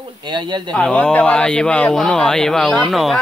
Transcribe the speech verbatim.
Eh, ahí, el de... no, ahí va uno, ahí va uno.